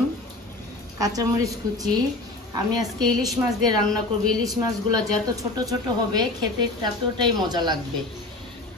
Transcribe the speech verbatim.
কাঁচামরিচ কুচি। আমি আজকে ইলিশ মাছ দিয়ে রান্না করব। ইলিশ মাছগুলো যত ছোট ছোট হবে খেতে ততটাই মজা লাগবে।